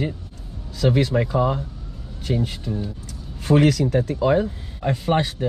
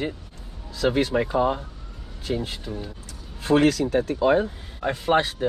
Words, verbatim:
did service my car, changed to fully synthetic oil. I flushed the